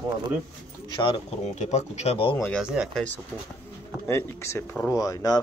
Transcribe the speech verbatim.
ما داریم شهر قرموتپه کوچه باور مغازه یکای سپور نه ایکس پرو ای نرخ